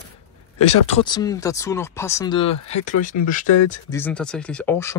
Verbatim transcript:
Ich habe trotzdem dazu noch passende Heckleuchten bestellt. Die sind tatsächlich auch schon